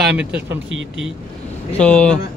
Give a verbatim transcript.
diameters from C E T. So